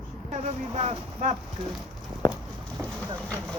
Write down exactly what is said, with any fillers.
Robi babkę.